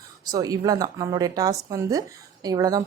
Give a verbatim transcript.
so இவ்வளோ தான் நம்மளுடைய டாஸ்க் வந்து இவ்வளோ தான்